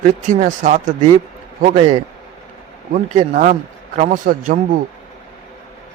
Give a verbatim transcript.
पृथ्वी में सात द्वीप हो गए। उनके नाम क्रमशः जम्बू,